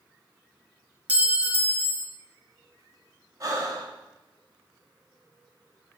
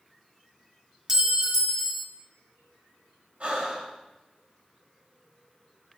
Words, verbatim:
(no speech)